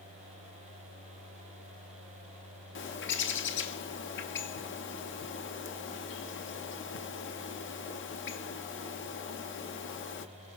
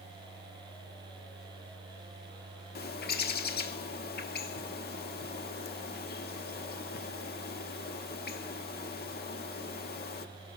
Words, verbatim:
(no speech)